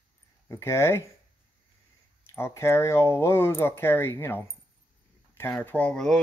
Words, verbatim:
Okay. I'll carry all those. I'll carry, you know, ten or twelve of those.